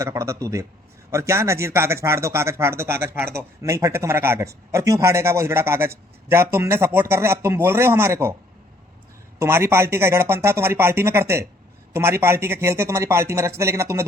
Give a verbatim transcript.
का पड़ता तू देख। और क्या नजीर कागज फाड़ दो कागज फाड़ दो कागज फाड़ दो, नहीं फटे तुम्हारा कागज। और क्यों फाड़ेगा वो हिजड़ा कागज? जब तुमने सपोर्ट कर रहे हो, अब तुम बोल रहे हो हमारे को, तुम्हारी पार्टी का हिजड़पन था, तुम्हारी पार्टी में करते, तुम्हारी पार्टी के खेलते, तुम्हारी पार्टी में रचते, लेकिन अब तुमने